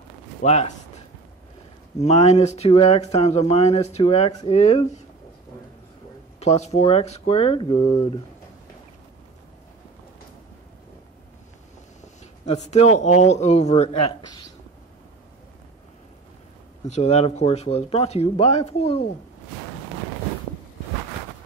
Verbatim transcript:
Last. Minus two x times a minus two x is? Plus four x squared. Good. That's still all over x. And so that, of course, was brought to you by FOIL.